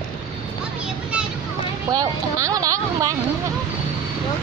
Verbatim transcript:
Quẹo, bán nó đáng không ba?